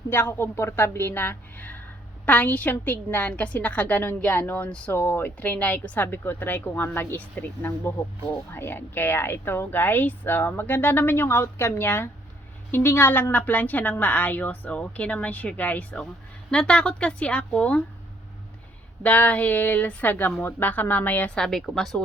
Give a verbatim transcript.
Hindi ako komportable na tangi siyang tignan kasi nakaganon-ganon. So, trinay ko, sabi ko, try ko nga mag-straight ng buhok ko. Ayan. Kaya ito guys, uh, maganda naman yung outcome niya. Hindi nga lang na-plan siya ng maayos. Oh, okay naman siya guys. Oh. Natakot kasi ako dahil sa gamot. Baka mamaya sabi ko, masulong